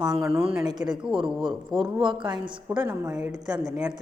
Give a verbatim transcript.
வாங்கணும்னு நினைக்கிறதுக்கு ஒரு ஒரு ரூபா காயின்ஸ் கூட நம்ம எடுத்து அந்த நேரத்தில்